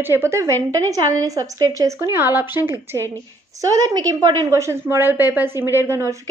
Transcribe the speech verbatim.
చేయకపోతే వెంటనే ఛానల్ని సబ్స్క్రైబ్ చేసుకుని ఆల్ ఆప్షన్ క్లిక్ చేయండి సో దట్ మీకు ఇంపార్టెంట్ క్వశ్చన్స్ మోడల్ పేపర్స్ ఇమీడియట్గా నోటిఫికేషన్